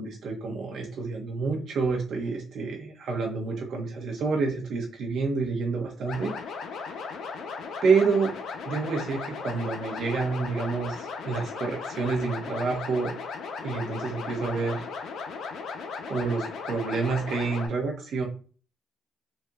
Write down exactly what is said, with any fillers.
Estoy como estudiando mucho, estoy, este, hablando mucho con mis asesores, estoy escribiendo y leyendo bastante. Pero debo decir que cuando me llegan, digamos, las correcciones de mi trabajo, y entonces empiezo a ver como los problemas que hay en redacción,